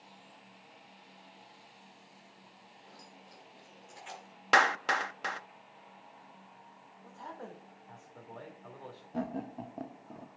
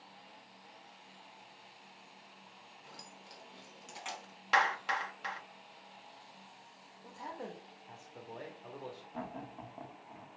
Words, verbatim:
What's happened? Asked the boy, a little